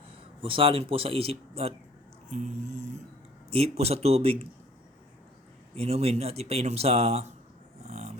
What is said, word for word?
Usalin po sa isip at um, ihip po sa tubig, inumin at ipainom sa uh,